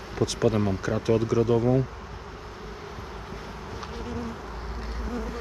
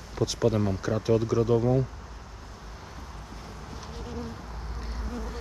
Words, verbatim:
Pod spodem mam kratę odgrodową.